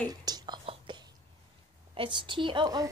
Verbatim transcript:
T O O K. It's T O O K.